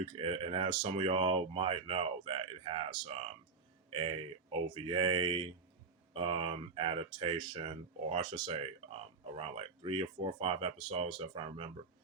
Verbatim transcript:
and as some of y'all might know, that it has um, a O V A um, adaptation, or I should say um, around like three or four or five episodes, if I remember.